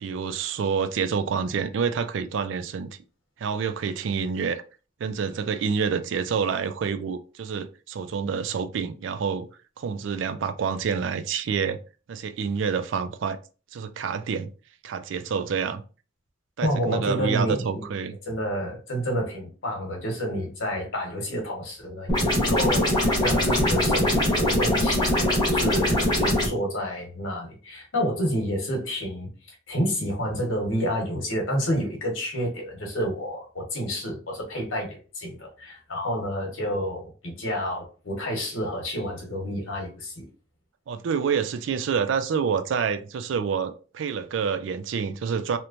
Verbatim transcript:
比如说节奏光剑，因为它可以锻炼身体，然后又可以听音乐，跟着这个音乐的节奏来挥舞，就是手中的手柄，然后控制两把光剑来切那些音乐的方块，就是卡点、卡节奏这样。戴着那个 V R 的头盔，真的真正的挺棒的。就是你在打游戏的同时呢，你坐在那里。那我自己也是挺挺喜欢这个 V R 游戏的，但是有一个缺点呢，就是我我近视，我是佩戴眼镜的，然后呢就比较不太适合去玩这个 V R 游戏。哦，对，我也是近视的，但是我在就是我配了个眼镜，就是专